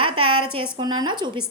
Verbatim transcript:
తయారు చేసుకున్నానో చూపిస్తాను.